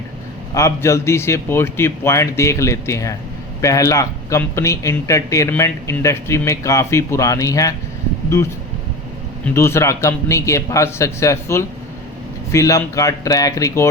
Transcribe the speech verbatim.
अब जल्दी से पॉजिटिव पॉइंट देख लेते हैं। पहला, कंपनी एंटरटेनमेंट इंडस्ट्री में काफ़ी पुरानी है। दूस, दूसरा, कंपनी के पास सक्सेसफुल फिल्म का ट्रैक रिकॉर्ड